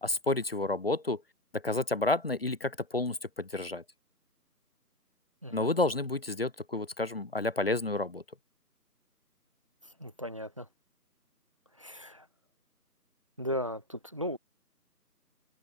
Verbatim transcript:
оспорить его работу, доказать обратное или как-то полностью поддержать. Но вы Мгм. должны будете сделать такую вот, скажем, а-ля полезную работу. Ну, понятно. Да, тут, ну,